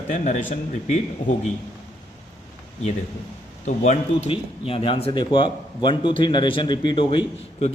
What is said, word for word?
Narration repeat होगी। ये देखो, तो वन टू थ्री यहाँ ध्यान से देखो आप, one two three narration repeat हो गई क्योंकि